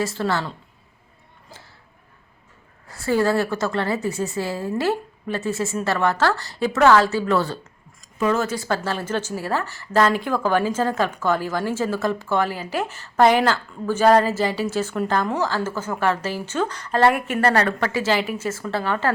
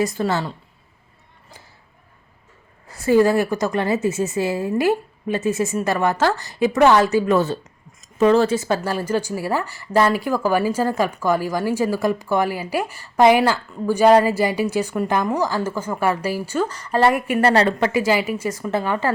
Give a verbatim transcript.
చేస్తున్నాను. సో ఈ విధంగా ఎక్కువ తక్కువలు అనేది తీసేసేయండి. ఇలా తీసేసిన తర్వాత ఇప్పుడు ఆల్తీ బ్లౌజ్ పొడవు వచ్చేసి పద్నాలుగు ఇంచులు వచ్చింది కదా, దానికి ఒక వన్ ఇంచ్ అనేది కలుపుకోవాలి. వన్ ఇంచ్ ఎందుకు కలుపుకోవాలి అంటే పైన భుజాలు అనేది జాయింటింగ్ చేసుకుంటాము, అందుకోసం ఒక అర్ధ ఇంచు, అలాగే కింద నడుము పట్టి జాయింటింగ్ చేసుకుంటాం కాబట్టి